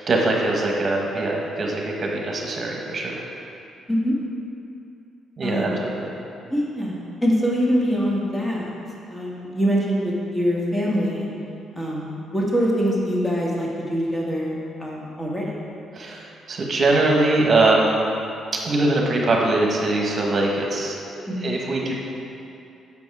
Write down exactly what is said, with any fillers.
Definitely feels like a yeah, feels like it could be necessary for sure. Yeah, Um, absolutely. yeah, and so even beyond that, um, you mentioned with your family, um, what sort of things do you guys like to do together, um, already? So generally, um, we live in a pretty populated city, so like it's Mhm. if we could